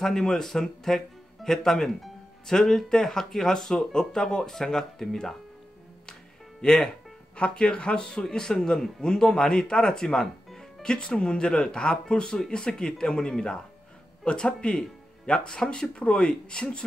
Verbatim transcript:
목사님을 선택했다면 절대 합격할 수 없다고 생각됩니다. 예, 합격할 수 있은 건 운도 많이 따랐지만 기출문제를 다 풀 수 있었기 때문입니다. 어차피 약 삼십 퍼센트의 신출